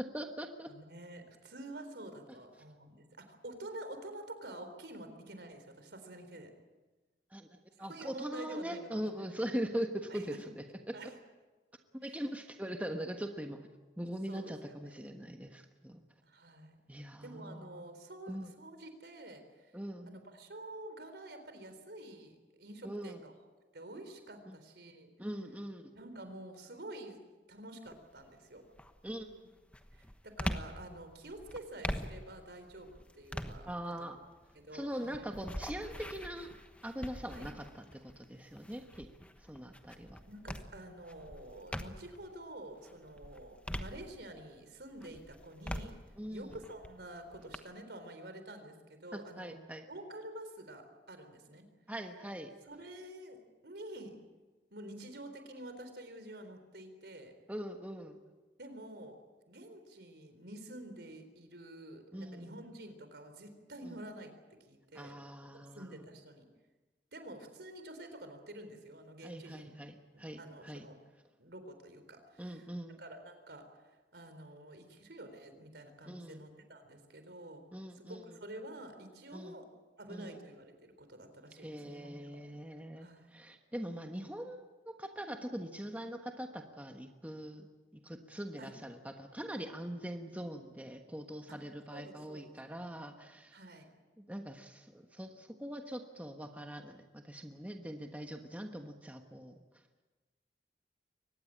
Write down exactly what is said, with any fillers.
ね、普通はそうだとは思うんです。あ、大人、大人とか大きいのはいけないですよ。私、さすがに手で。あ、あ、大人そういう問題ではね、はないのかうんうん、そういう、そうですね。はい。できますって言われたら、なんかちょっと今、無言になっそうでちゃったかもしすよね。れないですけど。はい。いやでも、あー、の、そう、うん、総じて、うん、あの、場所柄、やっぱり安い飲食店がうん、多くて美味しかったうん、し、うん、うん、なんかもうすごい楽しかったんですよ。うん。だから、あの、気をつけさえすれば大丈夫っていうのはあったんでああ、すけど、そのなんかこの治安的な危なさはなかったってことですよね、きそのあたりは。なんか、あの、後ほど、その、マレーシアに住んでいた子に、うん。よくそんなことしたねとはまあ言われたんですけあ、ど、あの、はいはい。ローカルバスがあるんですね。はいはい。それに、もう日常的に私と友人は乗っていて、うんうん。でも、現地に住んでいる、うなんか日本ん。人とかは絶対うん。乗らないって聞いて、住んであた人に。でも、普通に女性とか乗ってるんですよ、あのあ、はいはい現地人の、はいはいあの、はい。その、ロコというか。うんうん。だからなんか、あの、いけるよね、みたいな感じで乗っうん。てたんですけど、うんすごくそれは一うん。応危ないとうん。言われていることだったらしいですね。へえ。はい。でもまあ日本の方が特に駐在の方とか行く、行く、住んでらっしゃはい。る方はかなり安全ゾーンで行動さあ、れる場合そうです、が多いかそうです。ら、はい。なんかそ、そ、そこはちょっとわからない。私もね、全然大丈夫じゃんと思っちゃう方